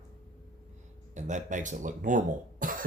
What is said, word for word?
And that makes it look normal.